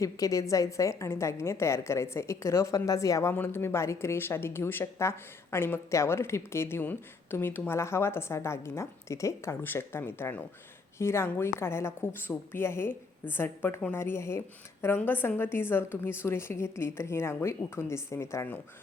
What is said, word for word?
ठिपके देत जायचं आहे आणि दागिने तयार करायचे आहे. एक रफ अंदाज यावा म्हणून तुम्ही बारीक रेष आधी घेऊ शकता आणि मग त्यावर ठिपके देऊन तुम्ही तुम्हाला हवा तसा दागिना तिथे काढू शकता. मित्रांनो, ही रांगोळी काढायला खूप सोपी आहे, झटपट होणारी आहे. रंगसंगती जर तुम्ही सुरेख घेतली तर ही रांगोळी उठून दिसते. मित्रांनो,